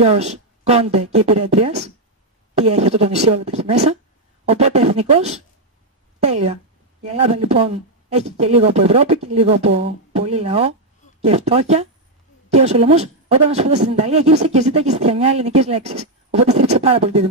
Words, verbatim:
Γιος, Κόντε και υπηρέτριας. Τι έχει αυτό το νησί, όλα τα έχει μέσα. Οπότε εθνικός, τέλεια. Η Ελλάδα λοιπόν έχει και λίγο από Ευρώπη και λίγο από πολύ λαό και φτώχεια. Και ο Σολομός όταν ασχολούνται στην Ιταλία γύρισε και ζήταγε στη Χανιά ελληνικές λέξεις. Οπότε στήριξε πάρα πολύ τη